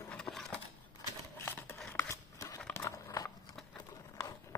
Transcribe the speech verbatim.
(no speech)